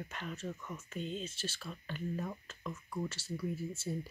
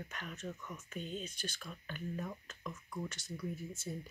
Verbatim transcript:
powder coffee. It's just got a lot of gorgeous ingredients in.